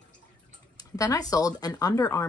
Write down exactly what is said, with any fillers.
Then I sold an Under Armour